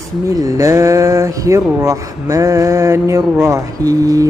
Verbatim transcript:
Bismillahirrahmanirrahim.